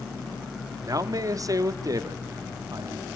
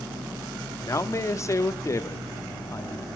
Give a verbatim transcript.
Now may I say with David, I am